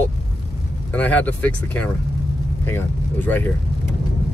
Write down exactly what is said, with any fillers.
And I had to fix the camera. Hang on, it was right here.